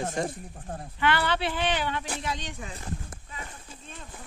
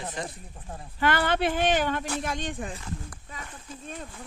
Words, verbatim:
हाँ वहाँ पे है, वहाँ पे निकालिए सर।